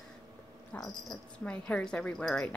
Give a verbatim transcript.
Wow, that's, my hair is everywhere right now.